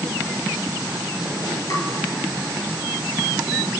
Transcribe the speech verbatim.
(no speech)